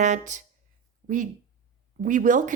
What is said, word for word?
that we we will